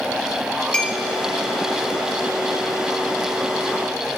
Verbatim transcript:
(no speech)